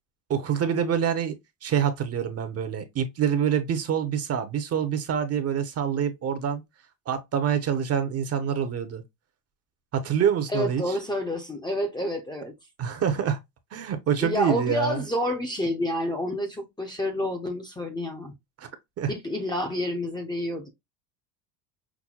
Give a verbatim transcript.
Okulda bir de böyle hani şey hatırlıyorum ben böyle ipleri böyle bir sol bir sağ bir sol bir sağ diye böyle sallayıp oradan atlamaya çalışan insanlar oluyordu. Hatırlıyor musun onu Evet doğru hiç? söylüyorsun. Evet evet evet. O çok Ya iyiydi o biraz ya. zor bir şeydi yani. Onda çok başarılı olduğumu söyleyemem. İp illa bir yerimize değiyordu.